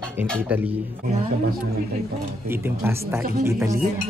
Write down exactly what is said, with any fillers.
in Italy. Yeah. Eating pasta in Italy.